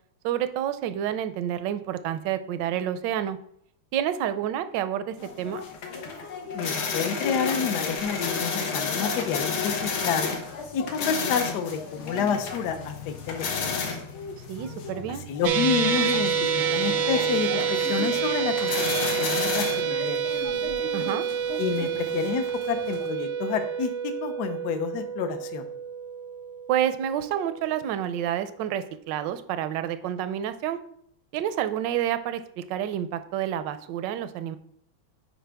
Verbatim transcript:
sobre todo si ayudan a entender la importancia de cuidar el océano. ¿Tienes alguna que aborde este tema? Mira, pueden crear animales marinos usando materiales reciclados y conversar sobre cómo la basura afecta el equilibrio. Sí, súper bien. Así los niños identifican especies y reflexionan sobre la conservación de las descubrimientos. Ajá. ¿Y me prefieres enfocarte en proyectos artísticos o en juegos de exploración? Pues me gustan mucho las manualidades con reciclados para hablar de contaminación. ¿Tienes alguna idea para explicar el impacto de la basura en los animales?